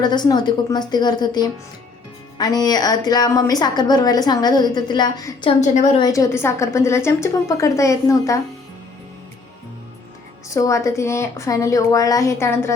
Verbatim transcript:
आवडतच नव्हती, खूप मस्ती करत होती आणि तिला मम्मी साखर भरवायला सांगत होती तर तिला चमच्याने भरवायची होती साखर, पण तिला चमचे पण पकडता येत नव्हता. सो आता तिने फायनली ओवाळला आहे. त्यानंतर